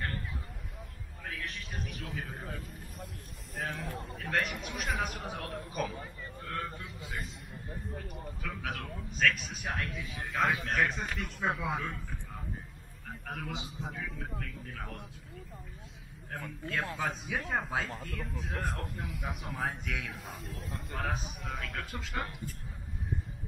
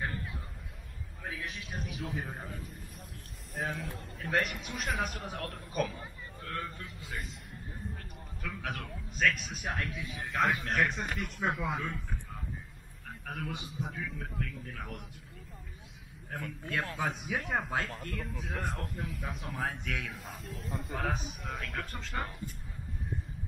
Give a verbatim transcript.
Aber die Geschichte ist nicht so viel bekannt. Ähm, in welchem Zustand hast du das Auto bekommen? Äh, fünf bis sechs. Fünf, also sechs ist ja eigentlich gar nicht mehr. sechs ist nichts mehr vorhanden. Also musst du ein paar Tüten mitbringen, um den nach Hause zu kriegen. Ähm, der basiert ja weitgehend äh, auf einem ganz normalen Serienfahrzeug. War das äh, ein Glücksumschlag?